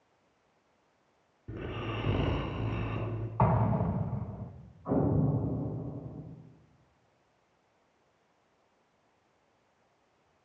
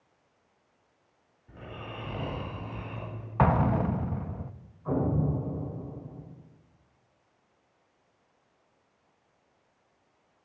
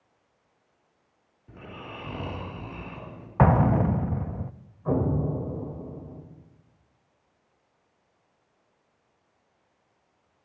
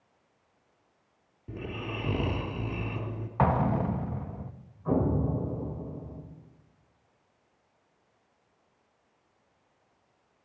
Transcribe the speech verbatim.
(no speech)